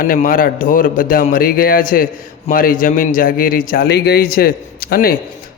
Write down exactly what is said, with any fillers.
અને મારા ઢોર બધા મરી ગયા છે, મારી જમીન જાગીરી ચાલી ગઈ છે અને